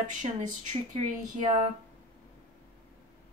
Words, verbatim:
Deception is trickery here.